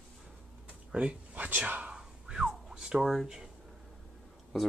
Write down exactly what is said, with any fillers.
Ready? Watcha. Storage.